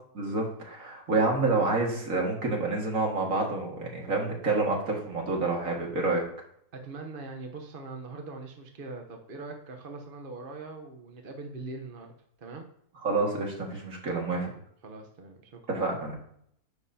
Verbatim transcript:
بالظبط. ويا عم لو عايز ممكن نبقى ننزل نقعد مع بعض ويعني فاهم نتكلم اكتر في الموضوع ده لو حابب، ايه رأيك؟ اتمنى يعني. بص انا النهارده ما عنديش مشكله، طب ايه رايك اخلص انا اللي ورايا ونتقابل بالليل النهارده؟ تمام. خلاص قشطة، مفيش مشكلة، موافق. خلاص تمام، شكرا. اتفقنا.